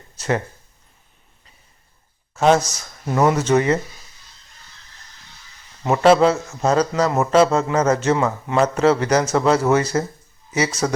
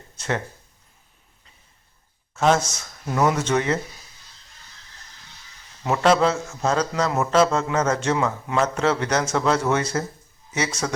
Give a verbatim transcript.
છે. ખાસ નોંધ જોઈએ, મોટા ભાગ ભારતના મોટા ભાગના રાજ્યોમાં માત્ર વિધાનસભા જ હોય છે. એક સદન